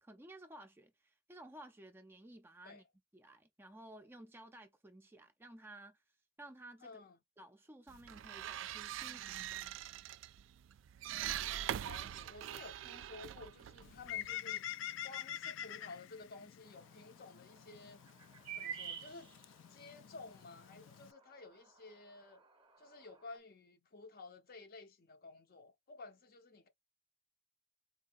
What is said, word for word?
可应该是化学，那种化学的粘液把它粘起来，然后用胶带捆起来，让它让它这个老树上面可以长出新品种。我是有听说过，就是他们就是光是葡萄的这个东西有品种的一些怎么说，就是接种吗？还是就是它有一些就是有关于葡萄的这一类型的工作，不管是就是你。